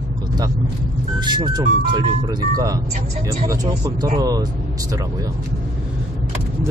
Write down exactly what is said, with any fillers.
그 딱 뭐 신호 좀 걸리고 그러니까 연비가 조금 떨어지더라고요.